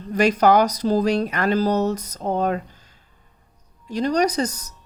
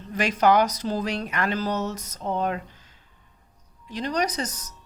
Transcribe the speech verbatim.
very fast moving animals or universe is